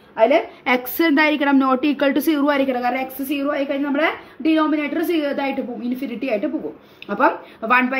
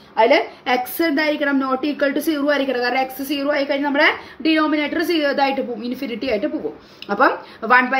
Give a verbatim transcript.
അതിൽ എക്സ് എന്തായിരിക്കണം not equal to zero ആയിരിക്കണം. കാരണം എക്സ് സീറോ ആയി കഴിഞ്ഞാൽ നമ്മുടെ ഡിനോമിനേറ്റർ ഇതായിട്ട് പോകും, ഇൻഫിനിറ്റി ആയിട്ട് പോകും. അപ്പം വൺ ബൈ